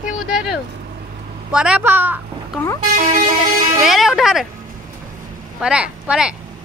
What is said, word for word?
थे उधर परे पा कहाँ मेरे उधर परे परे